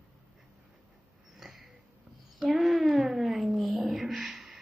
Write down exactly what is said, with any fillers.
Yani